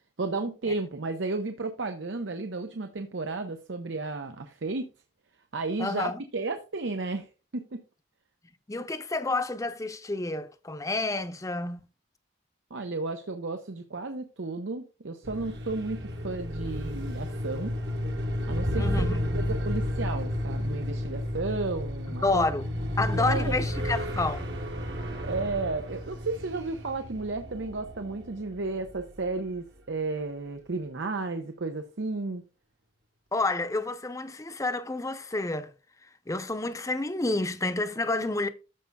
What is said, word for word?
Vou dar um tempo, mas aí eu vi propaganda ali da última temporada sobre a, a Fate, aí já Aham. fiquei assim, né? E o que que você gosta de assistir? Comédia? Olha, eu acho que eu gosto de quase tudo. Eu só não sou muito fã de ação, a não ser que seja uma Uhum. coisa policial, sabe? Uma investigação, uma coisa. Adoro. Adoro investigação. É, eu não sei se você já ouviu falar que mulher também gosta muito de ver essas séries é, criminais e coisa assim. Olha, eu vou ser muito sincera com você. Eu sou muito feminista, então esse negócio de mulher